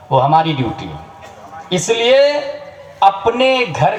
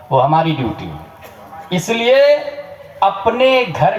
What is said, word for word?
वो हमारी ड्यूटी है। इसलिए अपने घर